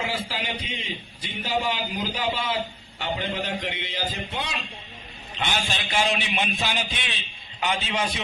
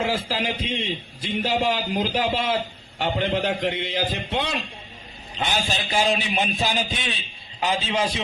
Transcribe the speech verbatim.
રસ્તા નથી, જિંદાબાદ મુર્દાબાદ આપણે બધા કરી રહ્યા છે, પણ આ સરકારોની મનસા નથી આદિવાસીઓ